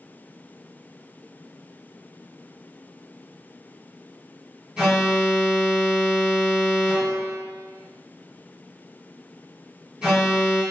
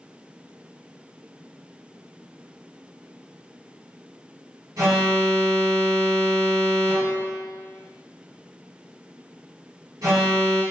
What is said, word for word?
(no speech)